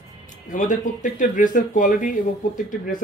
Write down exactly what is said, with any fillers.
আমাদের প্রত্যেকটা ড্রেসের কোয়ালিটি এবং প্রত্যেকটা ড্রেসের